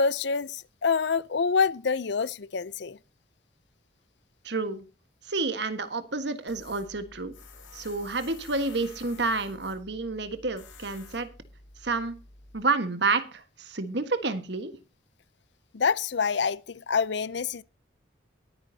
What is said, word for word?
questions uh, over the years, we can say. True. See, and the opposite is also true. So, habitually wasting time or being negative can set someone back significantly. That's why I think awareness is